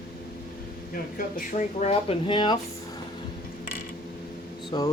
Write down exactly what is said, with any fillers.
I'm going to cut the shrink wrap in half. So